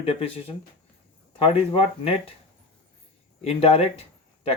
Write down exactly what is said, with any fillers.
depreciation. Third is what? Net indirect